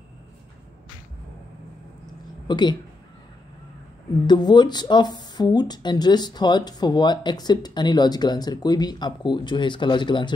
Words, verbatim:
Okay. The words of food and dress thought for what except any logical answer. कोई भी आपको जो है इसका logical answer